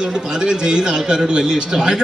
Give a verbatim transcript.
പാചകം ചെയ്യുന്ന ആൾക്കാരോട് വലിയ ഇഷ്ടമാണ്.